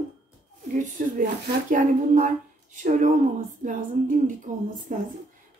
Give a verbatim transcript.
güçsüz bir yaprak. Yani bunlar şöyle olmaması lazım. Dimdik olması lazım.